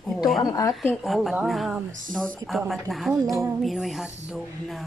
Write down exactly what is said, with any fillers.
Ito well, ang ating ulam. Ito ang ating hotdog, Pinoy hotdog na